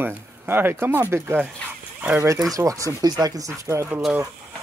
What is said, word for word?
Alright, come on, big guy. Alright, thanks for watching. Please like and subscribe below.